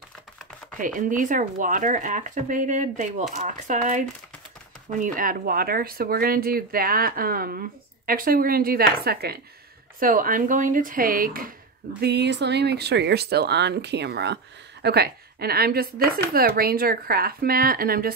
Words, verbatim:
Okay, and these are water activated. They will oxide when you add water. So we're going to do that. Um, actually, we're going to do that second. So I'm going to take these. Let me make sure you're still on camera. Okay, and I'm just, this is the Ranger craft mat, and I'm just